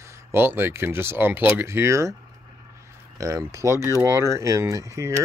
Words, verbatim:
Well, they can just unplug it here and plug your water in here.